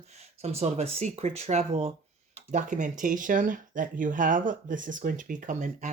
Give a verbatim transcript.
some sort of a secret travel documentation that you have. This is going to be coming out.